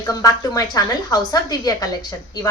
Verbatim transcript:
Welcome back to my channel house of Divya collection.